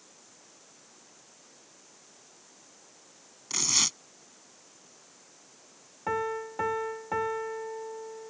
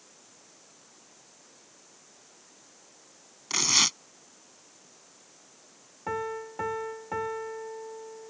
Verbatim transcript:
(no speech)